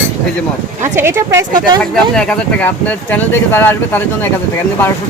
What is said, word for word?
এই যে মাছ। আচ্ছা, এটা প্রাইস কত আসবে? থাকবে আপনার এক হাজার টাকা। আপনার চ্যানেল দেখে যারা আসবে তাদের জন্য এক হাজার টাকা, এমনি বারোশো